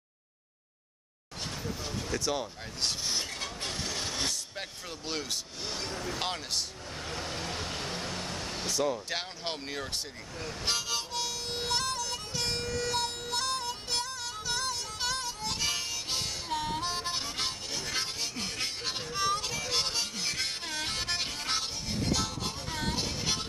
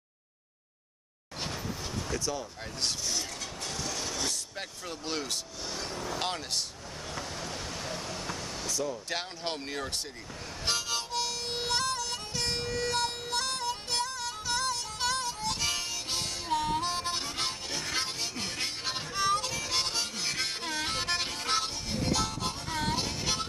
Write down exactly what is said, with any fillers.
It's on. Alright, this is for you. Respect for the blues. Honest. It's on. Down home, New York City.